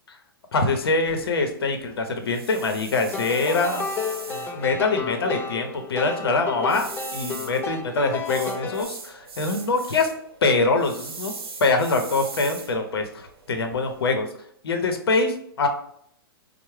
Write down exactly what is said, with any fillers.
Parce, ese, ese este, la serpiente, marica, ese era. Métale y métale tiempo, pierda el celular a la mamá y métale y métale ese juego. Esos, esos Nokias perolos, unos pedazos todos feos, pero pues tenían buenos juegos. Y el de Space, ah,